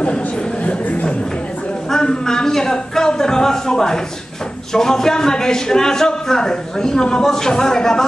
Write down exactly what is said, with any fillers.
Mamma mia, che caldo che fa sto paese! Sono fiamma che esce da sotto la terra, io non mi posso fare capace.